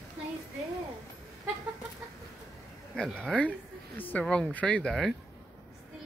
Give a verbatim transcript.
Oh, he's there. Hello. It's the wrong tree though.